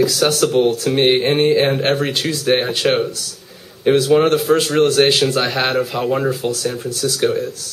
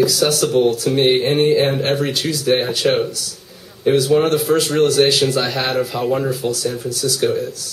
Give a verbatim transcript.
accessible to me any and every Tuesday I chose. It was one of the first realizations I had of how wonderful San Francisco is.